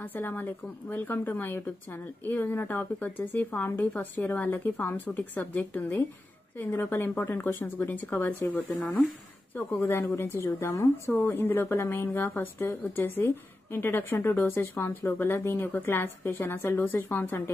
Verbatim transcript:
अस्सलामुअलैकुम welcome to my YouTube channel. ఈ రోజు నా టాపిక్ వచ్చేసి ఫామ్ డి ఫస్ట్ ఇయర్ వాళ్ళకి ఫార్మస్యూటిక్స్ సబ్జెక్ట్ ఉంది। సో ఇందులోపల ఇంపార్టెంట్ క్వశ్చన్స్ గురించి కవర్ చేయబోతున్నాను। సో ఒక్కొక్క దాని గురించి చూద్దాము। సో ఇందులోపల మెయిన్ గా ఫస్ట్ వచ్చేసి ఇంట్రడక్షన్ టు డోసేజ్ ఫార్మ్స్ లోపల దీని యొక్క క్లాసిఫికేషన్, అసలు డోసేజ్ ఫార్మ్స్ అంటే